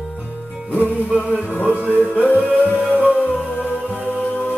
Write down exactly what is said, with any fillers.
Un bel così